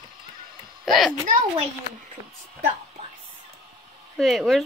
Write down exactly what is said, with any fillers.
There's no way you could stop us. Wait, where's